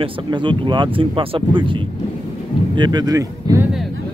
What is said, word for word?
Começa, começa do outro lado sem passar por aqui. E aí, Pedrinho?